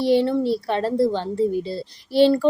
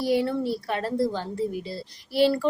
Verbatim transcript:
ஏனும் நீ கடந்து வந்துவிடு. என்